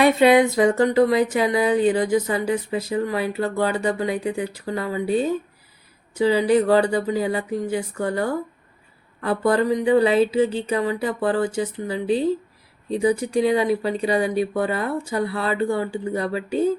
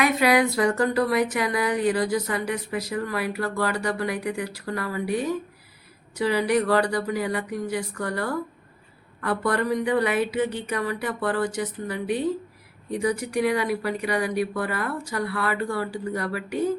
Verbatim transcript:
Hi friends, welcome to my channel. ఈరోజు Sunday special మా ఇంట్లో గోడ దెబ్బను అయితే తెచ్చుకున్నామండి. చూడండి గోడ దెబ్బని ఎలా క్లీన్ చేసుకోవాలో. ఆ పొర మీద లైట్గా గీకామంటే ఆ పొర వచ్చేస్తుందండి. ఇది వచ్చి తినేదానికి పనికిరాదండి. ఈ పొర చాలా హార్డ్గా ఉంటుంది కాబట్టి